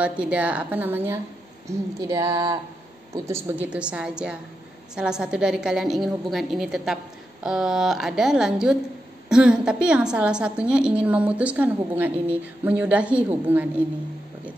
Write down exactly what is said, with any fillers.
tidak apa namanya tidak putus begitu saja. Salah satu dari kalian ingin hubungan ini tetap uh, ada lanjut, tapi yang salah satunya ingin memutuskan hubungan ini, menyudahi hubungan ini.